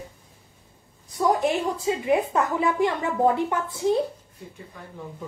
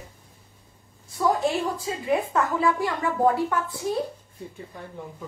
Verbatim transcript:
So এই হচ্ছে dress. তাহলে আপনি আমরা বডি পাচ্ছি fifty-five লং টু